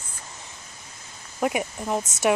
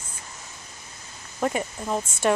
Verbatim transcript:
Look at an old stone.